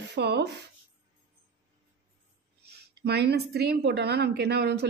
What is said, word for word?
f of minus three போட்டோம்னா நமக்கு என்ன வரும்னு